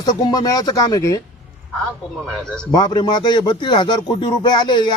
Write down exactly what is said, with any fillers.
कुंभमेळ्याचं काम आहे की? हा कुंभमेळ्याचं. बापरे, मग आता हे बत्तीस हजार कोटी रुपये आले.